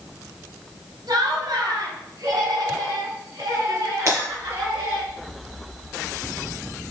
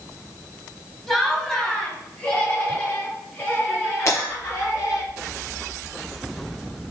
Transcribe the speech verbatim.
(no speech)